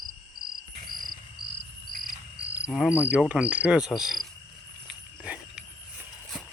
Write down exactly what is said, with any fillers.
Ama yoldan tüyesas.